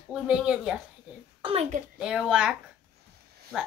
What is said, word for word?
Blooming, and yes, I did. Oh my goodness. They're whack.